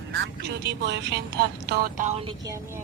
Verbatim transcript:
যদি বয়ফ্রেন্ড থাকতো তাহলে কি আমি